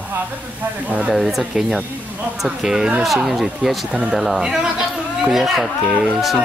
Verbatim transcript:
đời rất kế nhật rất kế nhiều sinh nhân gì thiết chỉ thân được là cứ khó kế sinh